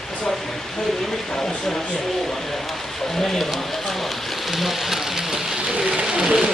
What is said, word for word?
And many of our farms do not have